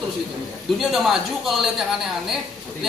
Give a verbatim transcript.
terus itu. Dunia udah maju, kalau lihat yang aneh-aneh,